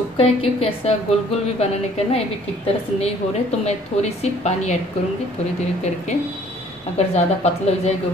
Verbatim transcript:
सूखा है क्योंकि ऐसा गोल गोल भी बनाने का ना, ये भी ठीक तरह से नहीं हो रहे, तो मैं थोड़ी सी पानी ऐड करूँगी धीरे धीरे करके। अगर ज़्यादा पतला हो जाएगा